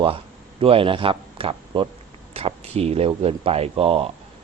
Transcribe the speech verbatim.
ด้วยนะครับขับรถขับขี่เร็วเกินไปก็